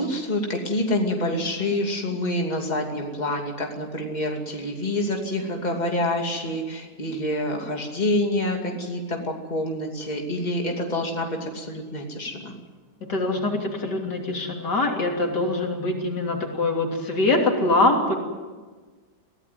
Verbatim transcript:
Чувствуют какие-то небольшие шумы на заднем плане, как, например, телевизор тихо говорящий или хождения какие-то по комнате, или это должна быть абсолютная тишина? Это должна быть абсолютная тишина, и это должен быть именно такой вот свет от лампы.